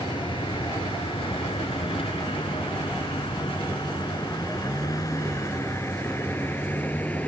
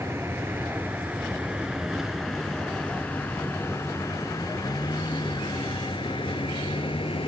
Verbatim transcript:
(no speech)